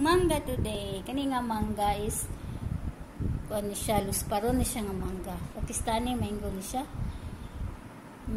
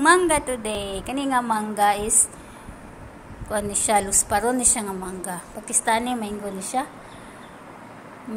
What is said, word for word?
Mangga today. Kani nga mangga is kuan ni siya, lusparon ni siya nga mangga. Pakistani, maingo ni siya.